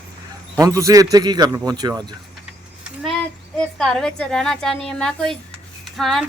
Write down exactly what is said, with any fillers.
ਹੁਣ ਤੁਸੀਂ ਇੱਥੇ ਕੀ ਕਰਨ ਪਹੁੰਚੇ ਹੋ ਅੱਜ? ਮੈਂ ਇਸ ਘਰ ਵਿੱਚ ਰਹਿਣਾ ਚਾਹਨੀ ਹਾਂ। ਮੈਂ ਕੋਈ ਥਾਂ